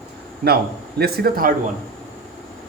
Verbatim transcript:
Now let's see the third one.